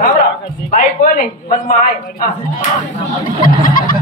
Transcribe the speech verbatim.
बाई कोण आहे? पण माय